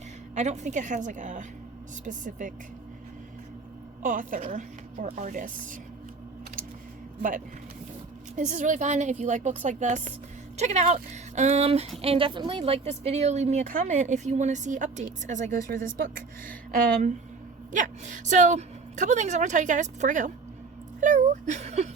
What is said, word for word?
I don't think it has like a specific author or artist, but this is really fun. If you like books like this, check it out. Um, and definitely like this video, leave me a comment if you want to see updates as I go through this book. Um, yeah, so a couple things I want to tell you guys before I go. Hello!